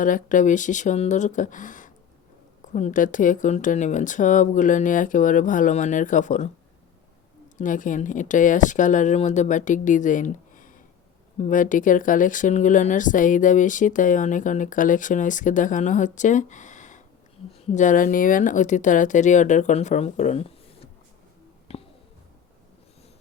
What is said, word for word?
আর একটা বেশি সুন্দর কোনটা থেকে কোনটা নেবেন, সবগুলো নিয়ে একেবারে ভালো মানের কাপড়। দেখেন এটা অ্যাশ কালারের মধ্যে বাটিক ডিজাইন। বাটিকের কালেকশনগুলোর চাহিদা বেশি, তাই অনেক অনেক কালেকশন আজকে দেখানো হচ্ছে। যারা নেবেন অতি তাড়াতাড়ি অর্ডার কনফার্ম করুন।